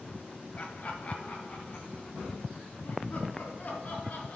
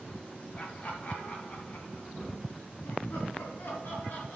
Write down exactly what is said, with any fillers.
(no speech)